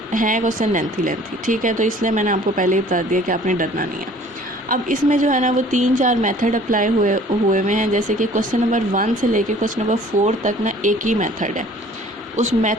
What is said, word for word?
है question lengthy lengthy, ठीक है। तो इसलिए मैंने आपको पहले ही बता दिया कि आपने डरना नहीं है। अब इसमें जो है ना वो तीन चार मेथड अप्लाई हुए हुए हुए हैं, जैसे कि क्वेश्चन नंबर वन से लेके क्वेश्चन नंबर फोर तक ना एक ही मेथड है। उस मेथ